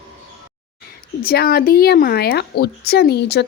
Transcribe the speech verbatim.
ജാതീയമായ ഉച്ചനീചത്വം